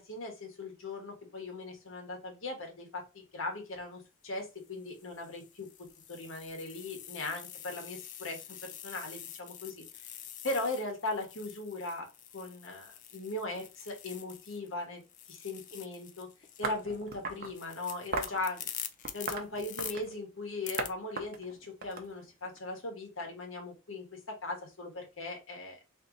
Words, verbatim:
sì, nel senso il giorno che poi io me ne sono andata via per dei fatti gravi che erano successi, quindi non avrei più potuto rimanere lì, neanche per la mia sicurezza personale, diciamo così. Però in realtà la chiusura con eh, il mio ex emotiva nel di sentimento era avvenuta prima, no, era già era già un paio di mesi in cui eravamo lì a dirci: "Okay, ognuno si faccia la sua vita, rimaniamo qui in questa casa solo perché, ehm"